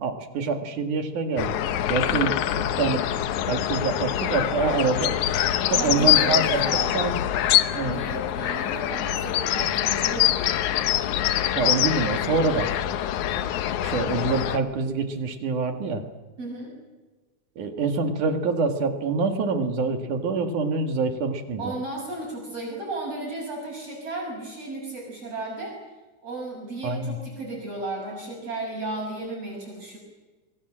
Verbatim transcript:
altmış beş altmış yedi yaşına geldi. Belki bir tane aktif aktif daha arada. Ondan daha ya onu bilmiyorum. Sonra da işte önceden kalp krizi geçirmişliği vardı ya. Hı hı. E, en son bir trafik kazası yaptı. Ondan sonra mı zayıfladı o yoksa ondan önce zayıflamış mıydı? Ondan sonra çok zayıfladı ama ondan önce zaten şeker bir şey yükseltmiş herhalde. O diye çok dikkat ediyorlardı. Hani şekerli, yağlı yememeye çalışıp